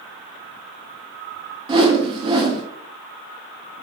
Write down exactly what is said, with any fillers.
(no speech)